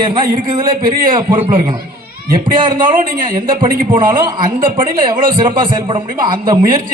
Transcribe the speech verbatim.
இருக்கிறதுல பெரிய பொறுப்புல இருக்கணும். எப்படியா இருந்தாலும் நீங்க எந்த பணிக்கு போனாலும் அந்த பணியில எவ்வளவு சிறப்பாக செயல்பட முடியுமோ அந்த முயற்சி